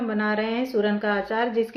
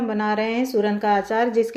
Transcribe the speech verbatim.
बना रहे हैं सूरन का अचार, जिसके